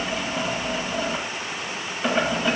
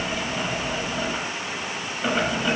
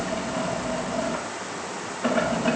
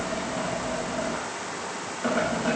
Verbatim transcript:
(no speech)